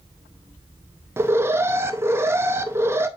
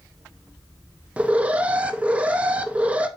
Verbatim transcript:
(no speech)